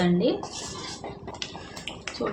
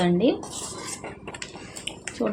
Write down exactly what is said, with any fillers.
అండి